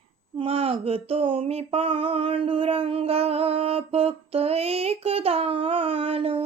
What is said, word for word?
मागतो मी पांडुरंगा फक्त एक दान,